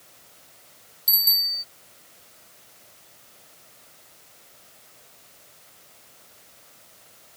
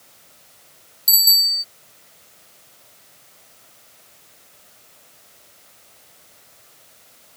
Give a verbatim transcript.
(no speech)